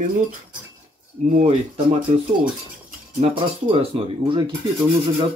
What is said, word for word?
минут мой томатный соус на простой основе уже кипит, он уже готов.